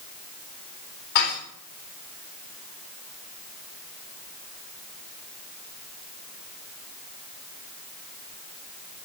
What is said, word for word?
(no speech)